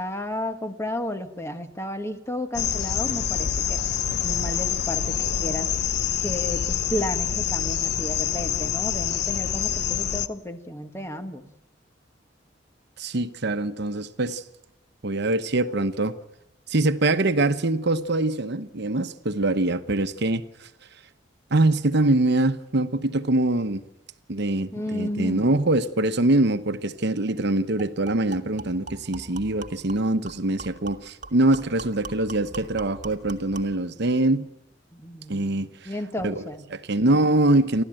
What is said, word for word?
comprado o el hospedaje estaba listo o cancelado, me parece que es muy mal de mi parte que quieras que tus planes se cambien así de repente, ¿no? Deben tener como que un poquito de comprensión entre ambos. Sí, claro, entonces pues voy a ver si de pronto, si se puede agregar sin costo adicional y demás, pues lo haría, pero es que, ah, es que también me da, me da un poquito como de, de, de Ujú. enojo, es por eso mismo, porque es que literalmente duré toda la mañana preguntando que sí, sí iba, que sí no, entonces me decía como, no, es que resulta que los días que trabajo de pronto no me los den, y Y luego me entonces, decía que no, y que no.